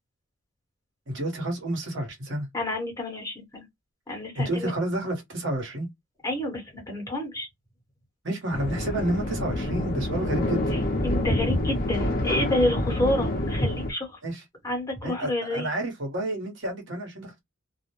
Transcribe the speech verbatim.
انت قلتي خلاص ام تسعة وعشرين سنه. انا عندي تمانية وعشرين سنة. انا لسه انت قلتي هتم. خلاص داخله في تسعة وعشرين. ايوه بس ما تمتهمش. ماشي، ما احنا بنحسبها ان هم تسعة وعشرين. ده سؤال غريب جدا. انت غريب جدا، اقبل الخساره، خليك شخص ماشي. عندك روح انا رياضيه. عارف والله ان انت عندك تمانية وعشرين داخله.